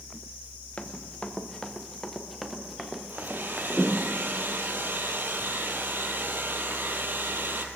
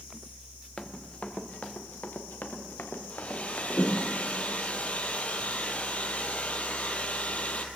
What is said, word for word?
(no speech)